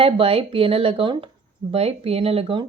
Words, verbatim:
by P and L account by P and L account